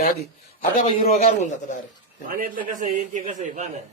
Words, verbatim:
आधी आता हिरवागार होऊन जातं डायरेक्ट. पाण्यातलं कसं आहे ते कसं आहे पाण्यात